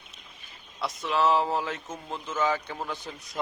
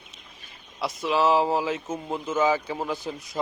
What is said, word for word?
আসসালামু আলাইকুম বন্ধুরা, কেমন আছেন?